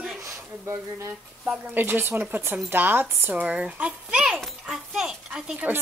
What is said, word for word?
Or bugger neck. Bugger neck. I just want to put some dots, or I think, I think, I think I'm. Or